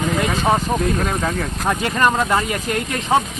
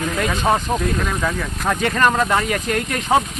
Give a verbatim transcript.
ছশো কিলো যেখানে আমরা দাঁড়িয়ে আছি এইটাই সবচেয়ে